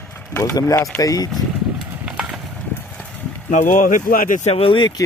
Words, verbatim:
бо земля стоїть. Налоги платяться великі.